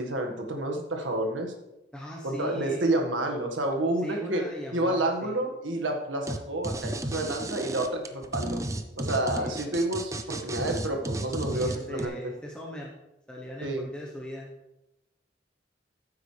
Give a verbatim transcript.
se aventó tremendos tajadones Ah, contra en este sí. Yamal. O sea, hubo Sí, una una de que iba al Yamal, sí. ángulo y la, la sacó bastante de lanza y la otra que fue palo. O sea, sí Sí. tuvimos oportunidades, pero pues no se nos dio Y este, simplemente. este Sommer salía en el Sí. partido de su vida.